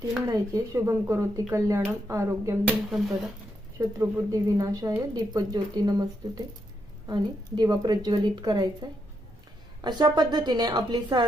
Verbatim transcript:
ती म्हणायची, शुभम करोति कल्याणम आरोग्यम धनसंपदा शत्रुबुद्धी विनाशाय दीपज्योती नमस्तुते. आणि दिवा प्रज्वलित करायचा आहे. अशा पद्धतीने आपली सा